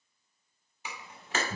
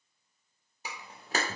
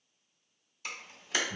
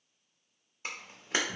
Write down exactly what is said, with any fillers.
(no speech)